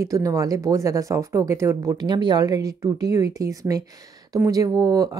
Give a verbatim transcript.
तो नवाले बहुत ज़्यादा सॉफ्ट हो गए थे और बोटियाँ भी ऑलरेडी टूटी हुई थी इसमें, तो मुझे वो